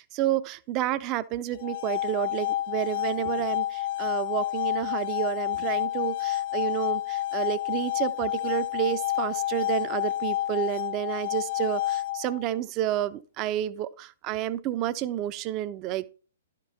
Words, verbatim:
So that happens with me quite a lot, like where whenever I'm uh, walking in a hurry, or I'm trying to uh, you know uh, like reach a particular place faster than other people, and then I just uh, sometimes uh, i wo- I am too much in motion, and like